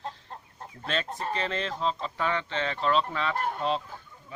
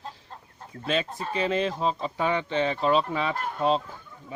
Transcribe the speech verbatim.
black চিকেনেই হওক অৰ্থাৎ কৰকনাথ হওক